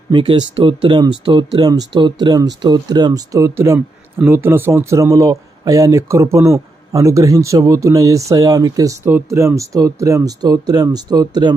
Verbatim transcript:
మీకే స్తోత్రం స్తోత్రం స్తోత్రం స్తోత్రం స్తోత్రం. నూతన సంవత్సరములో అయా నీ కృపను అనుగ్రహించబోతున్న యేసయ్యా మీకే స్తోత్రం స్తోత్రం స్తోత్రం స్తోత్రం.